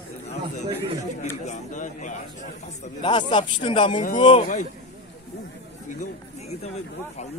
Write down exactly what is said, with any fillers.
Lasă pștând amungu.